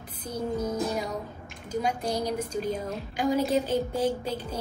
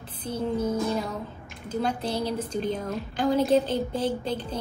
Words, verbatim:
seeing me, you know, do my thing in the studio. I want to give a big, big thank